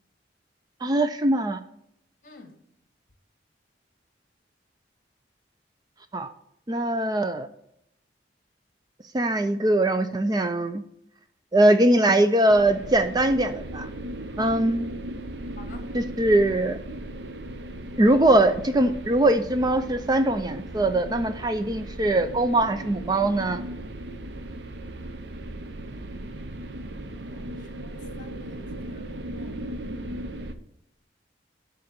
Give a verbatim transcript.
哦，是吗？好，那下一个让我想想，呃，给你来一个简单一点的吧。嗯，就是如果这个如果一只猫是三种颜色的，那么它一定是公猫还是母猫呢？什么三个颜色的公猫？